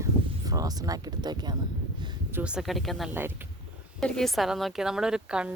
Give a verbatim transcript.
Frozen ആക്കി എടുത്ത് വയ്ക്കാമെന്ന്. ജ്യൂസൊക്കെ അടിക്കാൻ നല്ലതായിരിക്കും. ശരിക്കും ഈ സ്ഥലം നോക്കിയാൽ നമ്മളൊരു കൺ